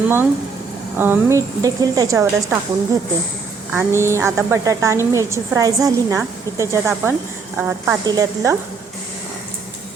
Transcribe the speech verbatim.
मग मीठ देखील त्याच्यावरच टाकून घेते आणि आता बटाटा आणि मिरची फ्राय झाली ना की त्याच्यात आपण पातेल्यातलं